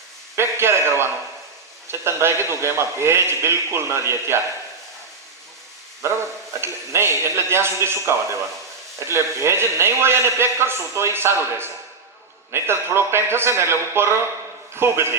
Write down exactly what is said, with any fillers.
Pack ક્યારે કરવાનું? ચેતનભાઈ કીધું કે એમાં ભેજ બિલકુલ ન રહે ત્યારે, બરાબર? એટલે નહીં એટલે ત્યાં સુધી સુકાવા દેવાનું. એટલે ભેજ નહીં હોય અને પેક કરશું તો એ સારું રહેશે, નહીતર થોડોક ટાઈમ થશે ને એટલે ઉપર ફૂગ થઈ